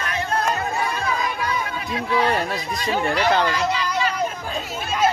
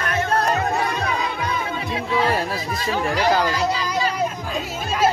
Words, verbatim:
टिमको हेर्नुहोस् डिस्टेन्स धेरै टाढो छ।